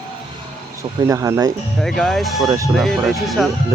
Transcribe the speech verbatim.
सफैनो हानाय फरायसुला फरायसुलि